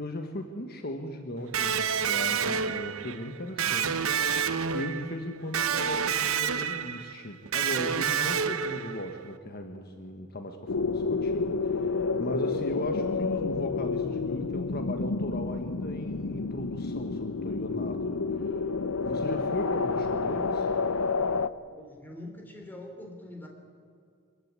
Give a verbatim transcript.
Eu já fui para um show do Digão aqui, foi bem interessante. E de vez em quando eu existe. Agora, eu não sei, lógico, porque Raimundos não está mais com a formação ativa. Mas assim, eu acho que o vocalista do Digão tem um trabalho autoral ainda em, em produção, se eu não estou enganado. Você já foi para um show deles? Eu nunca tive a oportunidade